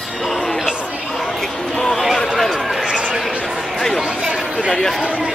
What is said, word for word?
血行が悪くなるんで、体温が低くなりやすくなる。